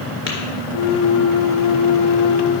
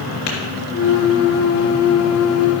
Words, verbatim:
(no speech)